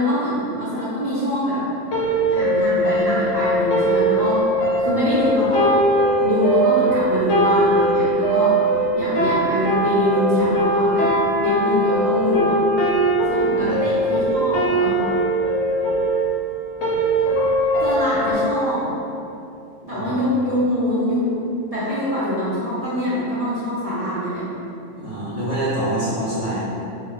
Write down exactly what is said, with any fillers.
ห้องอื่นเพราะฉะนั้นต้องมีช่องแบบหาทางไปหาทางไปอะไรอย่างเงี้ยใช่ไหมมันก็คือไม่ได้ดูแล้วก็ดูแล้วก็เหมือนกลับมาดูบ้างอะไรเงี้ยแล้วก็อยากอยากเป็นปีนี้ลุ้นแชมป์มากๆเลยนิดนึงแล้วก็ต้องดูแบบส่งนักเตะที่ชอบนะคะเจอหลาดก็ชอบแต่ว่ายุคยุคนู้นยุคแต่ถ้ายุคปัจจุบันชอบก็เนี่ยแหละก็ต้องชอบซาร่าเนี่ยแหละอ๋อนึกว่าจะตอบว่าสปอตไลท์